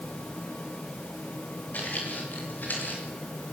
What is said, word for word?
(no speech)